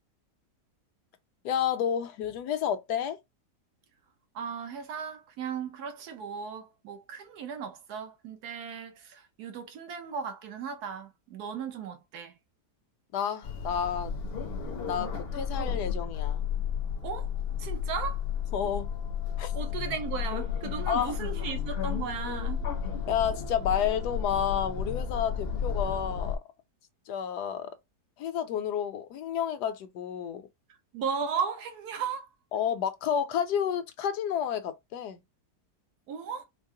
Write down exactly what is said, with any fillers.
야, 너 요즘 회사 어때? 아, 회사? 그냥 그렇지 뭐. 뭐 큰 일은 없어. 근데 유독 힘든 것 같기는 하다. 너는 좀 어때? 나, 나, 나 곧 퇴사할 예정이야. 어? 진짜? 어, 어떻게 된 거야? 그동안 아, 무슨 일이 있었던 거야? 야, 진짜 말도 마. 우리 회사 대표가 진짜 회사 돈으로 횡령해가지고, 뭐? 횡령? 어, 마카오 카지오, 카지노에 갔대. 어?